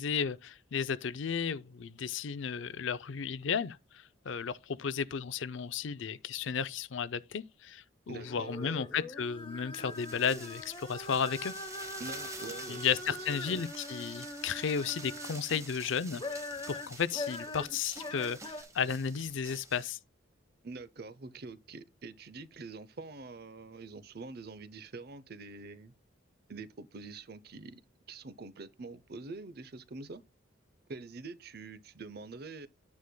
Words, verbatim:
Heu, des ateliers où ils dessinent, heu, leur rue idéale, heu, leur proposer potentiellement aussi des questionnaires qui sont adaptés, ou voire D'accord. même en fait, heu, même faire des balades, heu, exploratoires avec eux. Il y a certaines villes qui créent aussi des conseils de jeunes pour qu'en fait ils participent, heu, à l'analyse des espaces. D'accord, OK, OK et tu dis que les enfants, heu, ils ont souvent des envies différentes et des et des propositions qui qui sont complètement opposées ou des choses comme ça? Quelles idées tu tu demanderais